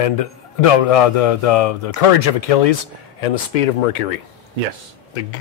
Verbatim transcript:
And no, uh, the, the, the courage of Achilles and the speed of Mercury. Yes. The